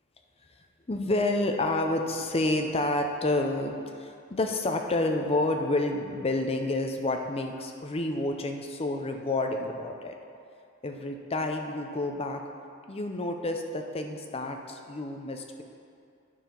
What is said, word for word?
Well, I would say that uh, the subtle word will building is what makes rewatching so rewarding about it. Every time you go back, you notice the things that you missed